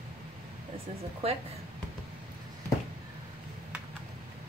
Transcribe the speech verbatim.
This is a quick